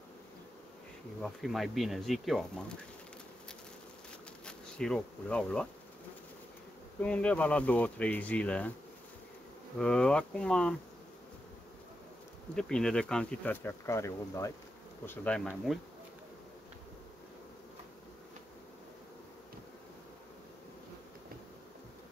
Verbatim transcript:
Și va fi mai bine, zic eu acum, nu știu. Siropul l-au luat. Pe undeva la două trei zile. Acum depinde de cantitatea care o dai. Poți să dai mai mult.